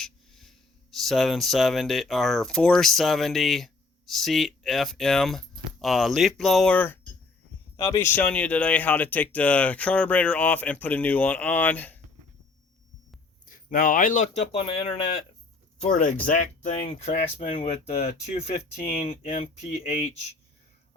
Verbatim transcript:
seven seventy or four seventy C F M uh, leaf blower. I'll be showing you today how to take the carburetor off and put a new one on. Now, I looked up on the internet for the exact thing, Craftsman with the two fifteen M P H